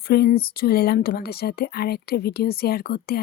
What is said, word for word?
Friends, চলে এলাম তোমাদের সাথে আর একটা ভিডিও শেয়ার করতে।